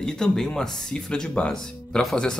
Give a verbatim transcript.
e também uma cifra de base. Para fazer essa